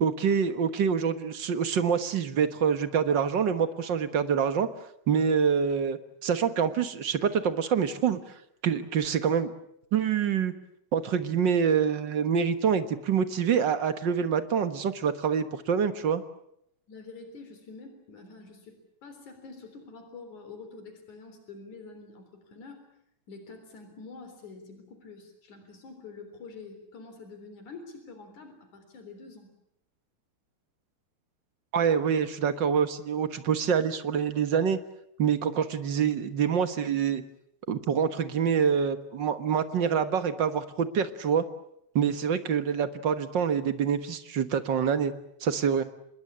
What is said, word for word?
OK, OK, aujourd'hui, ce, ce mois-ci, je vais être, je vais perdre de l'argent. Le mois prochain, je vais perdre de l'argent. Mais euh, sachant qu'en plus, je sais pas toi, t'en penses quoi, mais je trouve que, que c'est quand même plus, entre guillemets, euh, méritant et t'es plus motivé à, à te lever le matin en disant tu vas travailler pour toi-même, tu vois. La vérité, je suis même, enfin, je suis pas certaine, surtout par rapport euh, au retour d'expérience de mes amis entrepreneurs. Les quatre cinq mois, c'est c'est beaucoup plus. J'ai l'impression que le projet commence à devenir un petit peu rentable à partir des deux ans. Ouais, oui, je suis d'accord. Ouais, aussi, oh, tu peux aussi aller sur les, les années, mais quand, quand je te disais des mois, c'est pour entre guillemets euh, ma- maintenir la barre et pas avoir trop de pertes, tu vois. Mais c'est vrai que la plupart du temps, les, les bénéfices, tu t'attends en année. Ça, c'est vrai.